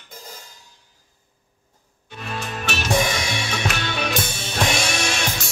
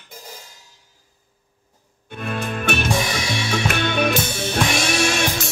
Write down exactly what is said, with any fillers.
(no speech)